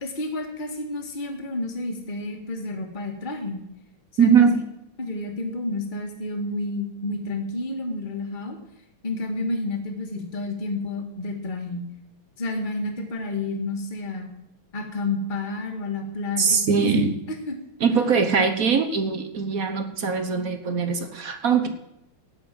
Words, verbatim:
Es que igual casi no siempre uno se viste pues de ropa de traje. O sea, casi Ujú. la mayoría del tiempo uno está vestido muy, muy tranquilo, muy relajado. En cambio, imagínate pues ir todo el tiempo de traje. O sea, imagínate para ir, no sé, a, a acampar o a la playa y todo así. Sí. Un poco de hiking y, y ya no sabes dónde poner eso. Aunque